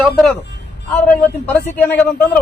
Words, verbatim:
ಜವಾಬ್ದಾರಿ ಅದು. ಆದ್ರೆ ಇವತ್ತಿನ ಪರಿಸ್ಥಿತಿ ಏನಾಗ್ಯದ ಅಂತಂದ್ರೆ